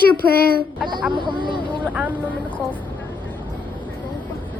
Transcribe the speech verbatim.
Super. At amhum nindul am no min khof.